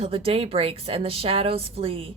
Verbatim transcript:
till the day breaks and the shadows flee.